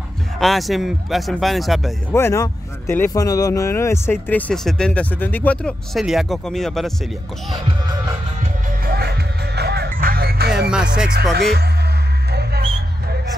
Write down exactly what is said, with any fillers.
Ah, hacen, hacen panes a pedido. Bueno, vale. Teléfono dos nueve nueve, seis uno tres, siete cero siete cuatro. Celíacos, comida para celíacos. Es más expo aquí.